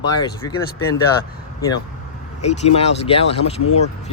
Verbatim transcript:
Buyers, if you're gonna spend uh, you know, eighteen miles a gallon, how much more